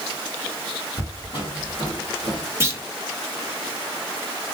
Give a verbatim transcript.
(no speech)